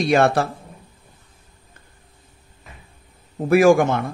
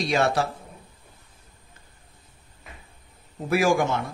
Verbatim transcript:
ചെയ്യാത്ത ഉപയോഗമാണ്